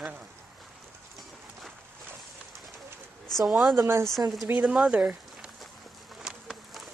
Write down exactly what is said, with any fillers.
Yeah. So one of them is going to be the mother.